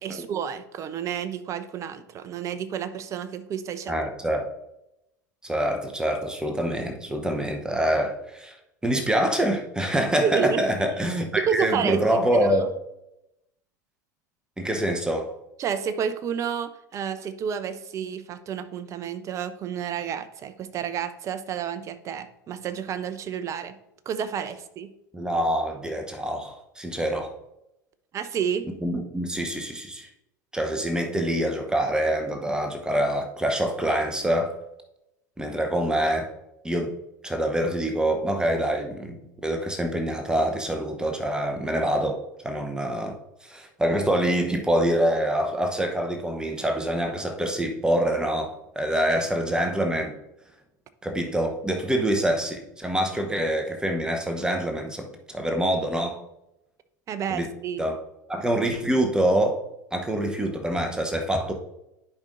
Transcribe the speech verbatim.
È suo, ecco, non è di qualcun altro, non è di quella persona che cui stai Eh, cercando. cioè, certo, certo, assolutamente, assolutamente. Eh, mi dispiace, Sì. Tu cosa perché faresti se non... purtroppo, in che senso? Cioè, se qualcuno, eh, se tu avessi fatto un appuntamento con una ragazza e questa ragazza sta davanti a te, ma sta giocando al cellulare, cosa faresti? No, direi ciao, sincero. Ah sì? Mm, Sì, sì, sì, sì, sì. Cioè, se si mette lì a giocare, è andata a giocare a Clash of Clans, mentre con me, io, cioè, davvero ti dico, ok, dai, vedo che sei impegnata, ti saluto, cioè, me ne vado. Cioè, non... Perché sto lì, tipo, a dire, a, a cercare di convincere, bisogna anche sapersi porre, no? Ed essere gentleman, capito? Da tutti e due i sessi, sia maschio che, che femmina, essere gentleman, sap- cioè, aver modo, no? Eh beh, sì. Capito? Anche un rifiuto, anche un rifiuto per me, cioè se è fatto